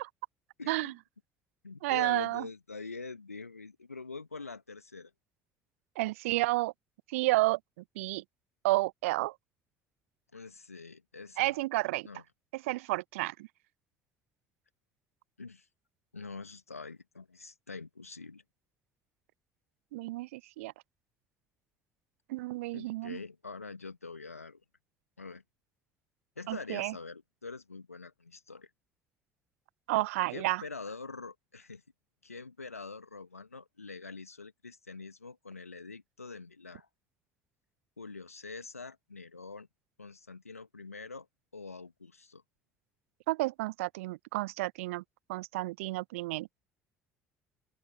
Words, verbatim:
Bueno, Ah, entonces está bien, difícil, pero voy por la tercera. el C O, C O B O L. Sí, Es exacto. incorrecto. No, Es el Fortran. no, eso está, está imposible. No hay necesidad. No me dijeron. Ok, ahora yo te voy a dar una. A ver, esta deberías Ok, saberlo. Tú eres muy buena con historia. ¿Qué ojalá. emperador, qué emperador romano legalizó el cristianismo con el Edicto de Milán? ¿Julio César, Nerón, Constantino primero o Augusto? Creo que es Constantino, Constantino, Constantino primero.